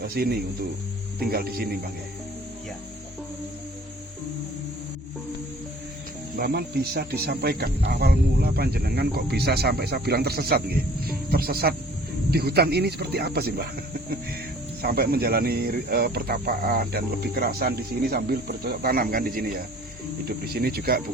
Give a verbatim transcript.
ke sini untuk tinggal di sini, Bang ya? Ya. Baman bisa disampaikan awal mula panjenengan kok bisa sampai saya bilang tersesat nggih. Tersesat di hutan ini seperti apa sih, Mbak? Sampai menjalani e, pertapaan dan lebih kerasan di sini sambil bercocok tanam kan di sini ya. Hidup di sini juga